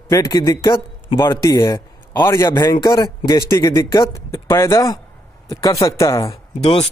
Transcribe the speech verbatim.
पेट की दिक्कत बढ़ती है और यह भयंकर गैस्ट्रिक की दिक्कत पैदा कर सकता है। दोस्त